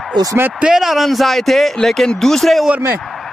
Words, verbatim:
उसमें तेरह रन आए थे, लेकिन दूसरे ओवर में